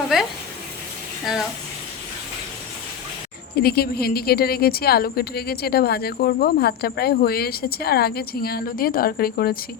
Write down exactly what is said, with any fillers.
হবে। এদিকে ভেন্ডি কেটে রেখেছি, আলু কেটে রেখেছি, এটা ভাজা করব। ভাতটা প্রায় হয়ে এসেছে, আর আগে ঝিঙে আলু দিয়ে তরকারি করেছি।